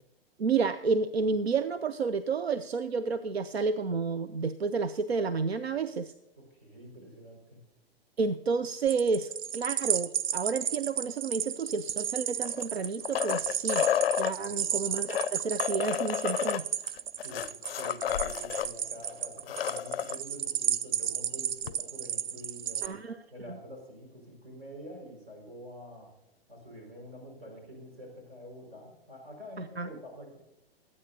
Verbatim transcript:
Mira, en, en invierno por sobre todo, el sol yo creo que ya sale como después de las siete de la mañana a veces. Ok, impresionante. Entonces, claro, ahora entiendo con eso que me dices tú, si el sol sale tan tempranito, pues sí, dan como más ganas de hacer actividades muy temprano. Sí, sí, sí, sí, sí, sí. Acá, acá, acá nosotros deportistas, yo monto bicicleta, por ejemplo, y me voy, Ah, me levanto a las cinco, cinco y media y salgo a, a subirme a una montaña que hay muy cerca acá de Bogotá. A- acá en, en ajá, Bogotá prácticamente.